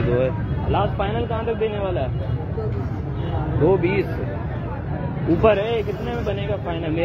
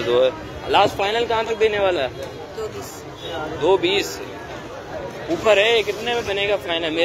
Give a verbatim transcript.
Last final कहाँ तक देने वाला है? दो बीस। दो बीस ऊपर है, कितने में बनेगा फाइनल?